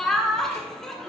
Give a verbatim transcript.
(no speech)